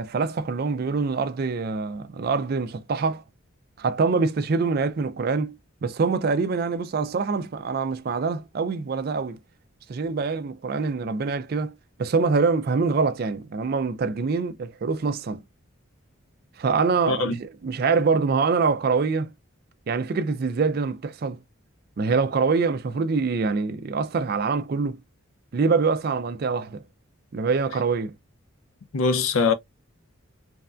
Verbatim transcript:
الفلاسفة كلهم بيقولوا إن الأرض الأرض مسطحة. حتى هم بيستشهدوا من آيات من القرآن. بس هم تقريبا يعني، بص أنا الصراحة أنا مش مع... أنا مش مع ده قوي ولا ده قوي. مستشهدين بآيات من القرآن إن ربنا قال كده، بس هم تقريبا فاهمين غلط يعني، يعني هم مترجمين الحروف نصا. فأنا مش مش عارف برضو، ما هو أنا لو كروية، يعني فكرة الزلزال دي لما بتحصل، ما هي لو كروية مش المفروض ي- يعني يأثر على العالم كله؟ ليه بقى بيأثر على منطقة واحدة لو هي كروية؟ بص